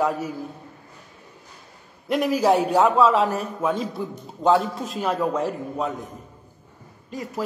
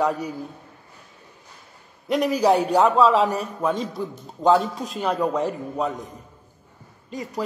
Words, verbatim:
ayé mi nínú mi ga ìdí agbára ni wà ní wà ní pushing àjọ wà ẹ̀rí ń wálẹ̀ ní